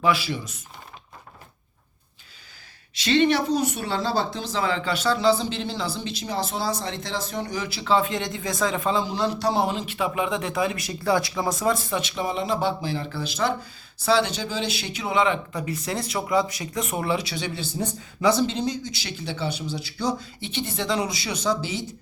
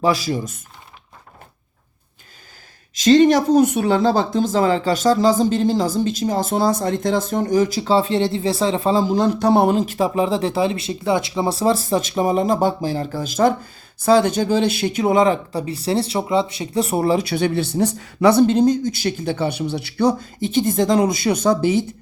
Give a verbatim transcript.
Başlıyoruz. Şiirin yapı unsurlarına baktığımız zaman arkadaşlar nazım birimi, nazım biçimi, asonans, aliterasyon, ölçü, kafiye, redif vesaire falan bunların tamamının kitaplarda detaylı bir şekilde açıklaması var. Siz açıklamalarına bakmayın arkadaşlar. Sadece böyle şekil olarak da bilseniz çok rahat bir şekilde soruları çözebilirsiniz. Nazım birimi üç şekilde karşımıza çıkıyor. iki dizeden oluşuyorsa beyit,